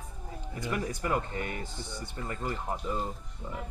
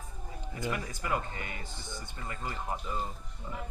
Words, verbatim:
It's yeah. been it's been okay. It's just it's been like really hot though. But